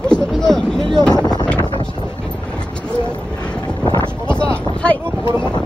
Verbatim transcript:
はい。